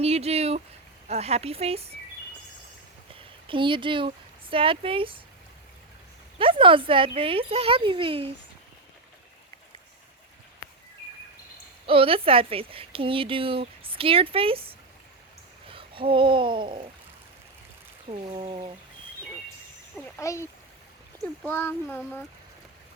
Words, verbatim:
Can you do a happy face? Can you do sad face? That's not a sad face, a happy face. Oh, that's sad face. Can you do scared face? Oh, cool. I eat the bomb, Mama.